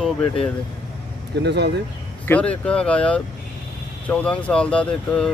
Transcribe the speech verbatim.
दो बेटे ਇਹਦੇ। ਕਿੰਨੇ ਸਾਲ ਦੇ? ਸਰ ਇੱਕ ਹੈਗਾ ਆ ਚੌਦਾਂ ਸਾਲ ਦਾ ਤੇ ਇੱਕ